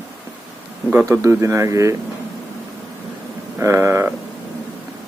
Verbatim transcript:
গত দুই দিন আগে